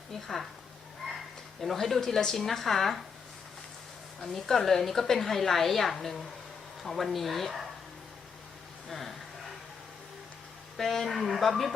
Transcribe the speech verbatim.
นี่ค่ะเดี๋ยวหนูให้ดูทีละชิ้นนะคะอันนี้ก่อนเลยอันนี้ก็เป็นไฮไลท์อย่างหนึ่งของวันนี้อ่าเป็นบ๊อบบี้